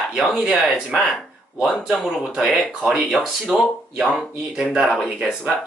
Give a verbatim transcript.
영이 되어야지만 원점으로부터의 거리 역시도 영이 된다라고 얘기할 수가